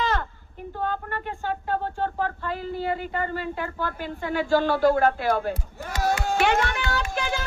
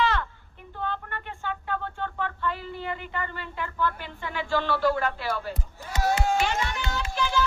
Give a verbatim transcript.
কিন্তু আপনাকে ষাটটা বছর পর ফাইল নিয়ে রিটায়ারমেন্টের পর পেনশনের জন্য দৌড়াতে হবে। কে জানে আজকে